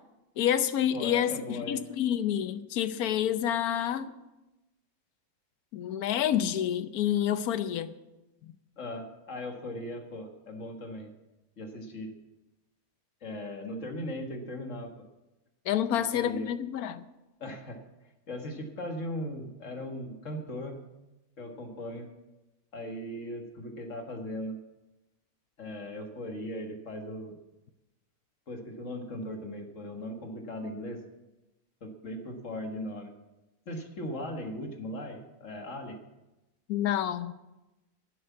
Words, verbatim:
E a Sui- Pô, e a essa é boa, Sydney hein? Sweeney, que fez a Mad em Euforia. Ah, a Euforia, pô, é bom também de assistir. É, não terminei, tem que terminar, pô. Eu não passei da Euforia. primeira temporada. Eu assisti por causa de um. Era um cantor que eu acompanho. Aí eu descobri o que ele tava fazendo. É, Euforia, ele faz o. Pô, esqueci o nome do cantor também, pô. É um nome complicado em inglês. Tô bem por fora de nome. Você assistiu o Alien, o último lá? É, Alien? Não.